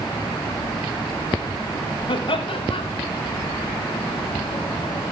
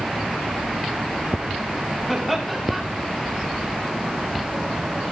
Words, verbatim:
(no speech)